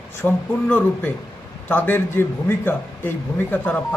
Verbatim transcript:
সম্পূর্ণরূপে তাদের যে ভূমিকা, এই ভূমিকা তারা